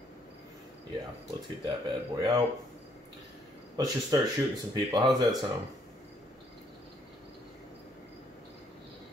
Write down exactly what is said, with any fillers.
Yeah, let's get that bad boy out. Let's just start shooting some people. How's that sound?